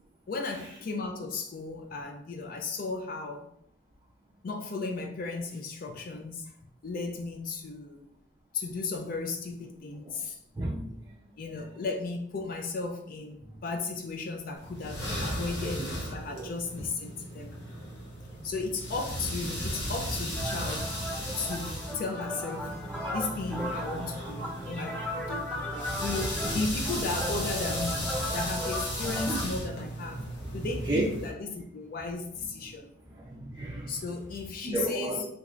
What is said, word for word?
When I came out of school and you know I saw how not following my parents' instructions led me to to do some very stupid things. You know, let me put myself in bad situations that could have been avoided if I had just listened to them. So it's up to it's up to the child to tell herself this thing I want to do. My, do the people that are older than me, that have experienced more than I have, do they think Okay. that this is a wise decision? So if she says